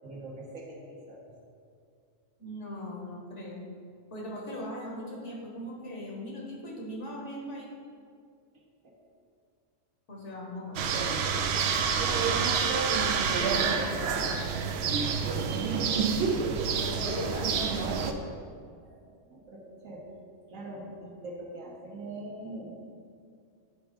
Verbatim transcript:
Oye, que sé que tú sabes. No, no creo. Porque tampoco es que lo vas a dejar mucho tiempo, es como que un minutico y tú misma vas viendo ahí, o se va a mojar. No, pero chévere. Claro, y de lo que haces es